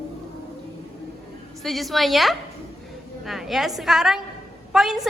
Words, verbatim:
Setuju semuanya? Nah, ya sekarang poin